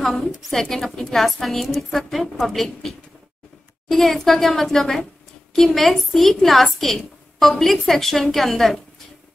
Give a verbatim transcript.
हम सेकंड अपनी क्लास का नेम लिख सकते हैं पब्लिक पी। ठीक है, इसका क्या मतलब है कि मैं सी क्लास के पब्लिक सेक्शन के अंदर